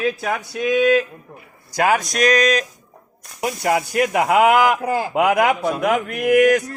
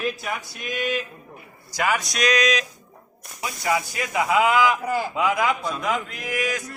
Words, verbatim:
चारशे चारशे चारशे दहा बारा पंधरा वीस